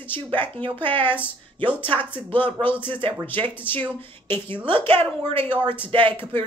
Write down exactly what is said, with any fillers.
you back in your past, your toxic blood relatives that rejected you, if you look at them where they are today compared